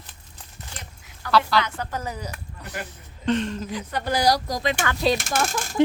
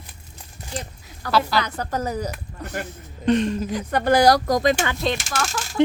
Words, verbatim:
เก็บเอาไปฝากสับปะเลอสับปะเลอเอาโกไปผัดเผ็ดปอ